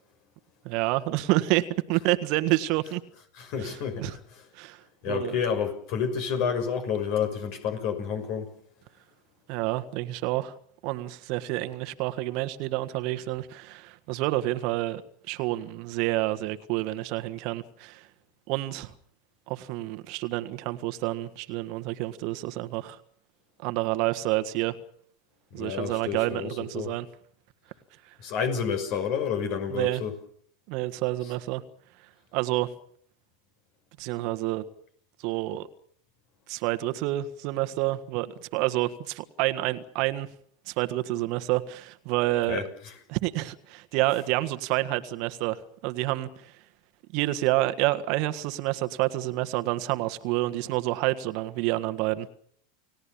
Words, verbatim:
Ja, letztendlich schon. Ja, okay, aber politische Lage ist auch, glaube ich, relativ entspannt gerade in Hongkong. Ja, denke ich auch. Und sehr viele englischsprachige Menschen, die da unterwegs sind. Das wird auf jeden Fall schon sehr, sehr cool, wenn ich da hin kann. Und auf dem Studentencampus dann, Studentenunterkünfte, ist das einfach anderer Lifestyle als hier. Also ich Ja, finde es das einfach stelle ich geil, mir auch so mittendrin zu vor. sein. Ist ein Semester, oder? Oder wie lange bleibst Nee, du? nee, zwei Semester. Also, beziehungsweise so zwei Drittel Semester, weil- zwe- also zw- ein, ein, ein, zwei Drittel Semester, Hä? weil die, ha- die haben so zweieinhalb Semester. Also die haben jedes Jahr er, erstes Semester, zweites Semester und dann Summer School und die ist nur so halb so lang wie die anderen beiden.